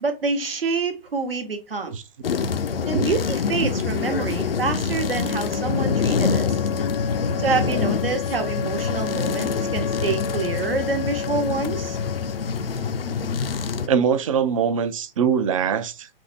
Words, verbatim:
but they shape who we become. And beauty fades from memory faster than how someone treated us. So, have you noticed how emotional moments can stay clearer than visual ones? Emotional moments do last,